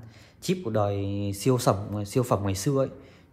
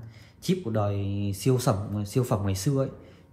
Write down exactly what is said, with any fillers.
chip của đời siêu phẩm siêu phẩm ngày xưa ấy,